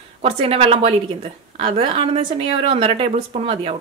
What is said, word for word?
കുറച്ച് ഇങ്ങനെ വെള്ളം പോലെ ഇരിക്കുന്നത്. അത് ആണെന്ന് വെച്ചിട്ടുണ്ടെങ്കിൽ ഒരു ഒന്നര ടേബിൾ സ്പൂൺ മതിയാവും.